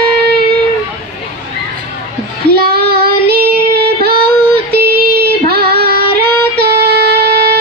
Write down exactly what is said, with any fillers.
ग्लानिर्भवति Bharat.